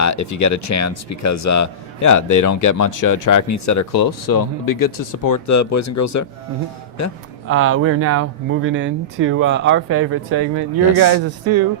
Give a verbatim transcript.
uh, if you get a chance, because uh, yeah, they don't get much uh, track meets that are close, so mm-hmm. it'll be good to support the boys and girls there. Mm-hmm. Yeah. Uh, we're now moving into uh, our favorite segment, your yes. guys' too.